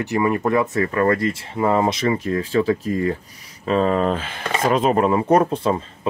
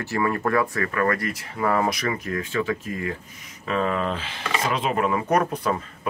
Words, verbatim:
Эти манипуляции проводить на машинке все-таки э, с разобранным корпусом,